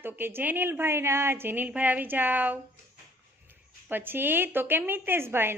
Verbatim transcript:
તો કે જેનિલભાઈના, જેનિલભાઈ આવી જાઓ. પછી તો કે મિતેશભાઈના.